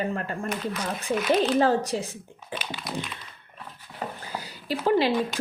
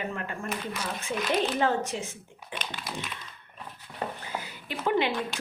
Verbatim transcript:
అన్నమాట మనకి బాక్స్ అయితే ఇలా వచ్చేసింది. ఇప్పుడు నేను మీకు